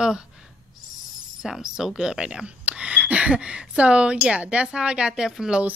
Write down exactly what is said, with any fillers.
Oh, sounds so good right now. So yeah, that's how I got that from Lowe's